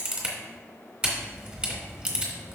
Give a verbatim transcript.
(no speech)